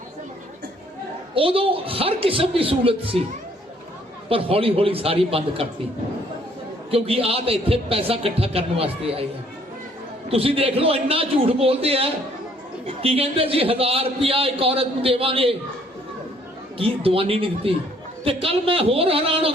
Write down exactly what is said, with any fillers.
ਉਦੋਂ ਹਰ ਕਿਸਮ ਦੀ ਸਹੂਲਤ ਸੀ, ਪਰ ਹੌਲੀ ਹੌਲੀ ਸਾਰੀ ਬੰਦ ਕਰਤੀ, ਕਿਉਂਕਿ ਆਹ ਤਾਂ ਇੱਥੇ ਪੈਸਾ ਇਕੱਠਾ ਕਰਨ ਵਾਸਤੇ ਆਏ ਆ। ਤੁਸੀਂ ਦੇਖ ਲਓ ਇੰਨਾ ਝੂਠ ਬੋਲਦੇ ਆ। ਕੀ ਕਹਿੰਦੇ ਸੀ, ਹਜ਼ਾਰ ਰੁਪਇਆ ਇੱਕ ਔਰਤ ਨੂੰ ਦੇਵਾਂਗੇ, ਕੀ ਦਵਾਨੀ ਨਹੀਂ ਦਿੱਤੀ। ਤੇ ਕੱਲ ਮੈਂ ਹੋਰ ਹੈਰਾਨ